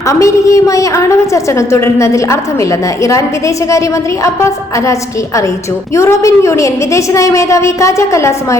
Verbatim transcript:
അമേരിക്കയുമായി ആണവ ചർച്ചകൾ തുടരുന്നതിൽ അർത്ഥമില്ലെന്ന് ഇറാൻ വിദേശകാര്യമന്ത്രി അബ്ബാസ് അരാഗ്ചി അറിയിച്ചു. യൂറോപ്യൻ യൂണിയൻ വിദേശനയ മേധാവി കാജ കല്ലാസുമായി